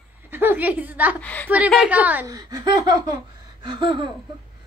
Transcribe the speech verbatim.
Okay, stop. Put it back on.